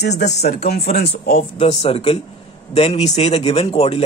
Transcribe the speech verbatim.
is the circumference of the circle, then we say the given quadrilateral